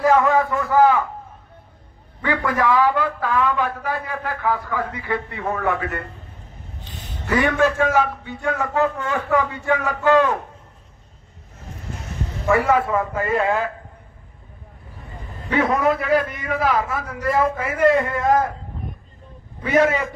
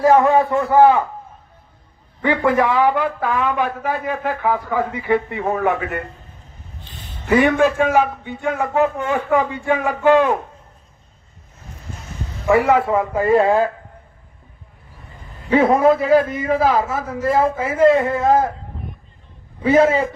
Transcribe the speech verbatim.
ਹੋਇਆ ਸੋਸਾ ਵੀ ਪੰਜਾਬ ਤਾਂ ਬਚਦਾ ਜੇ ਇੱਥੇ ਖਸਖਸ ਦੀ ਖੇਤੀ ਹੋਣ ਲੱਗ ਜੇ, ਫੀਮ ਵੇਚਣ ਲੱਗ ਬੀਜਣ ਲੱਗੋ, ਪੋਸਟ ਬੀਜਣ ਲੱਗੋ। ਪਹਿਲਾ ਸਵਾਲ ਤਾਂ ਇਹ ਹੈ ਵੀ ਹੁਣ ਉਹ ਜਿਹੜੇ ਵੀਰ ਉਦਾਹਰਨਾਂ ਦਿੰਦੇ ਆ ਉਹ ਕਹਿੰਦੇ ਇਹ ਹੈ ਵੀ ਯਾਰ